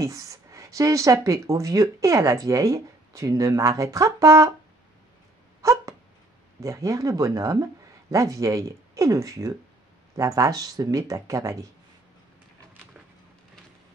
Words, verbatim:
J'ai échappé au vieux et à la vieille, tu ne m'arrêteras pas. Hop! Derrière le bonhomme, la vieille et le vieux, la vache se met à cavaler.